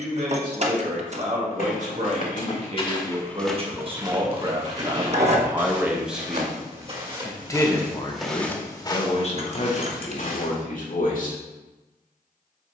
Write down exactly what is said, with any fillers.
A few minutes later, a cloud of white spray indicated the approach of a small craft traveling at a high rate of speed. "I did it, Marjorie." There was encouragement in Dorothy's voice.